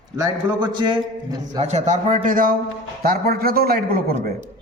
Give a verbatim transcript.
Light glow করছে, আচ্ছা তারপরেরটা দাও, তারপরেরটা তো লাইট গ্লো করবে।